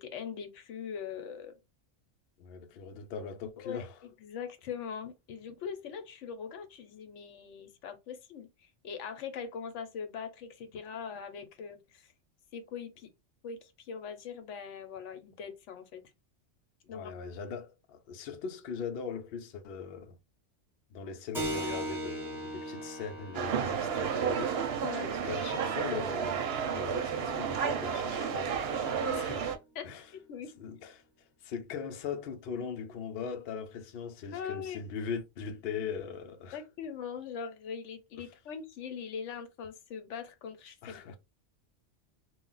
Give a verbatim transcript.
qui est une des plus... euh, Ouais, le plus redoutable à Tokyo. Ouais, exactement. Et du coup, c'est là, tu le regardes, tu te dis, mais c'est pas possible. Et après, quand il commence à se battre, et cetera, avec euh, ses coépi- coéquipiers, on va dire, ben voilà, il t'aide ça, en fait. Donc, Ouais, ouais, j'adore. Surtout ce que j'adore le plus euh, dans les scènes que j'ai regardées, de, les petites scènes, les petits extraits qu'il y a, c'est à chaque fois le, le ressenti du combat. C'est oui. c'est comme ça tout au long du combat, t'as l'impression c'est Ah comme s'il ouais, buvait du thé. euh, exactement. Genre, il est, il est tranquille, il est là en train de se battre contre, je sais